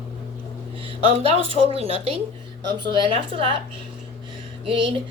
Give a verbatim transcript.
Um, that was totally nothing. Um, so then after that, you need